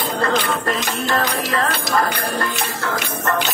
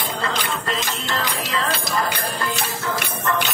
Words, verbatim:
(no speech)